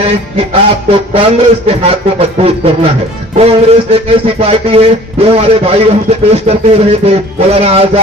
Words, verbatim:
कि आपको कांग्रेस के हाथ को मजबूत करना है। कांग्रेस एक ऐसी पार्टी है जो हमारे भाई हमसे पेश करते रहे थे, मौलाना आजाद